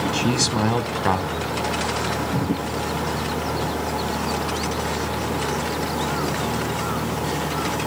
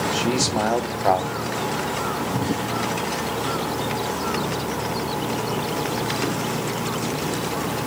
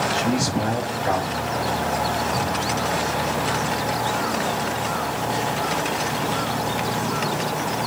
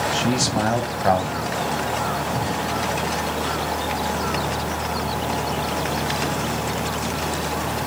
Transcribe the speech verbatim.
She smiled proudly.